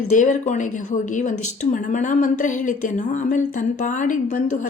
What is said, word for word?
ದೇವರ ಕೋಣೆಗೆ ಹೋಗಿ ಒಂದಿಷ್ಟು ಮಣಮಣ ಮಂತ್ರ ಹೇಳಿದ್ದೇನೋ, ಆಮೇಲೆ ತನ್ನ ಪಾಡಿಗೆ ಬಂದು